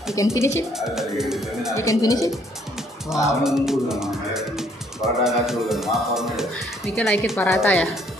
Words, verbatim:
You can finish it? You can finish it? Wow. Mika like it paratha ya?